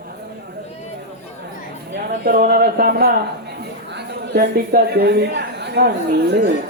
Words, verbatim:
यानंतर होणारा सामना चंडिका देवी आणि